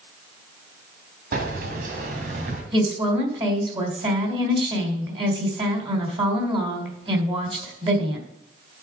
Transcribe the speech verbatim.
His swollen face was sad and ashamed as he sat on a fallen log and watched the den.